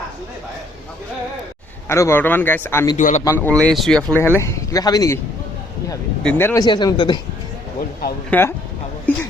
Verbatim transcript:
আৰু বৰ্তমান গাইছ আমিতো অলপমান ওলাই আছোঁ এফালে খালে কিবা খাবি নেকি দিনদাৰ বেছি আছে মোৰ তাতে